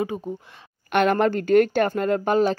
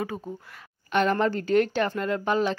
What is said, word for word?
টুকু আর আমার ভিডিওটা আপনারা ভালো